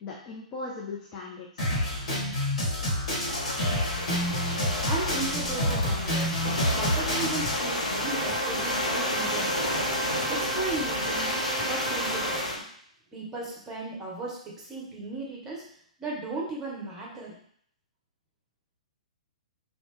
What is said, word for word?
the impossible standards. Unintegrated approach, capitalism sees every experimentation, People spend hours fixing tiny returns that don't even matter.